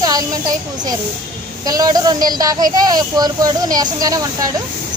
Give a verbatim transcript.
ఆయిల్మెంట్ అయి పూసారు. పిల్లవాడు రెండేళ్ళ దాకా అయితే కోలుకోడు, నీరసంగానే ఉంటాడు.